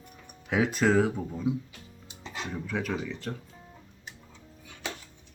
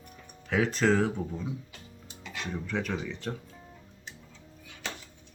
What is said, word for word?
벨트 부분 조립을 해줘야 되겠죠.